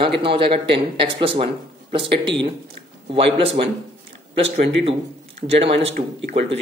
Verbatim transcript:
यहाँ कितना हो जाएगा ten x plus one plus eighteen Y plus one plus twenty two Z minus two equal to